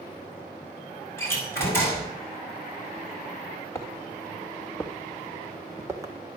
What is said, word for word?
(no speech)